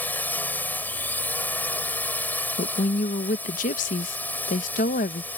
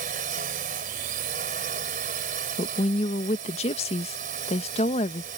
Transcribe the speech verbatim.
But when you were with the gypsies, they stole everything.